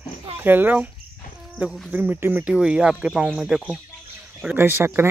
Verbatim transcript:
खेल रहा हूँ। देखो कितनी मिट्टी मिट्टी हुई है आपके पाँव में, देखो। और कहीं शक करें